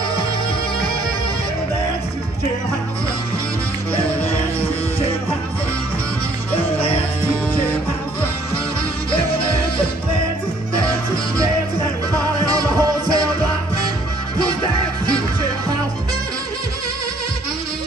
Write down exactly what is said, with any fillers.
That's the jailhouse. That's the jailhouse. That's the jailhouse. That's it, that's it, that's it, that's it. Everybody on the hotel block. That's the jailhouse.